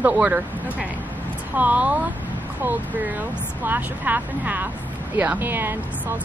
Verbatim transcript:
The order. Okay. Tall, cold brew, splash of half and half. Yeah. And salted